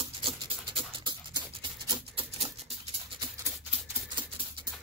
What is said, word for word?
(no speech)